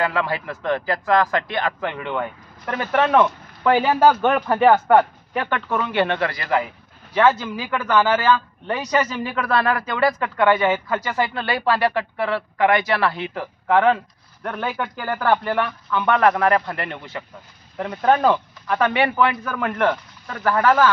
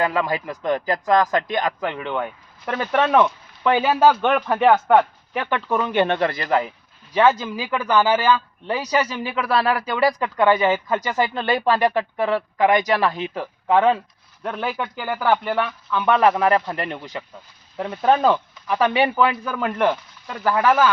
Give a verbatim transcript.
त्यांना माहीत नसतं, त्याच्यासाठी आजचा व्हिडिओ आहे. तर मित्रांनो, पहिल्यांदा गळ फांदे असतात त्या कट करून घेणं गरजेचं आहे. ज्या जिमनीकडे जाणाऱ्या लईशा जिमनीकडे जाणाऱ्या तेवढ्याच कट करायच्या आहेत. खालच्या साईडनं लई फांद्या कट कर करायच्या नाहीत, कारण जर लई कट केल्या तर आपल्याला आंबा लागणाऱ्या फांद्या निघू शकतात. तर मित्रांनो, आता मेन पॉईंट जर म्हटलं तर झाडाला